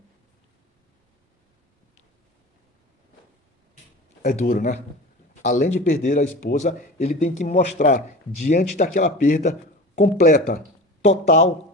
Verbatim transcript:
É duro, né? Além de perder a esposa, ele tem que mostrar, diante daquela perda completa, total,